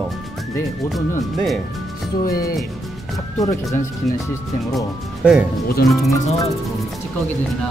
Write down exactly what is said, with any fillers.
네, 오도는 네. 수조의 각도를 계산시키는 시스템으로 네. 오도를 통해서 찌꺼기들이나